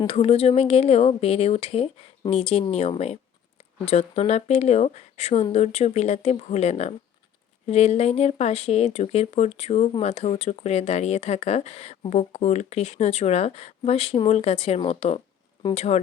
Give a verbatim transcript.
ধুলো জমে গেলেও বেড়ে ওঠে নিজের নিয়মে। যত্ন না পেলেও সৌন্দর্য বিলাতে ভুলে না। রেল লাইনের পাশে যুগের পর যুগ মাথা উঁচু করে দাঁড়িয়ে থাকা বকুল, কৃষ্ণচূড়া বা শিমুল গাছের মতো ঝড়